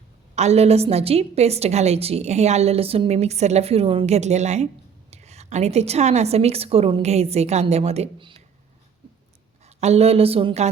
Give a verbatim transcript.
आलं लसणाची पेस्ट घालायची. हे आलं लसूण मी मिक्सरला फिरवून घेतलेलं आहे आणि ते छान असं मिक्स करून घ्यायचं आहे कांद्यामध्ये. आलं लसूण कांदा